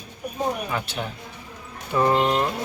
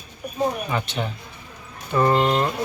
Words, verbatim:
আচ্ছা, তো